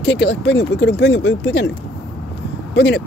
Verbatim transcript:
Kick it, like bring it, we're gonna bring it, we're bringing it. Bringing it.